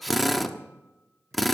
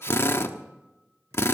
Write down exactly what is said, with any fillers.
(no speech)